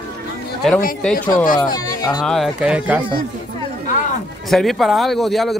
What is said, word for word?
Era un techo, ajá, que hay casa. ¿Serví para algo, diálogo?